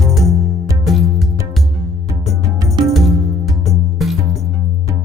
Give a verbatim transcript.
(no speech)